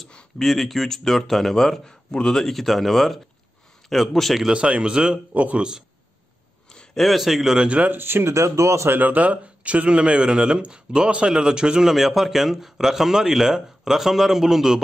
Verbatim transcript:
bir, iki, üç, dört tane var. Burada da iki tane var. Evet, bu şekilde sayımızı okuruz. Evet sevgili öğrenciler, şimdi de doğal sayılarda çözümlemeyi öğrenelim. Doğal sayılarda çözümleme yaparken rakamlar ile rakamların bulunduğu